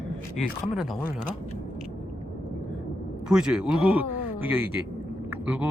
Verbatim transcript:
이게 카메라 나오려나? 보이지? 울고 어... 이게 이게 울고